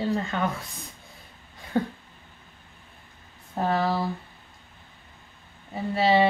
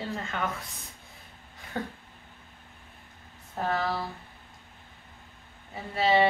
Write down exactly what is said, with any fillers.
in the house. So, and then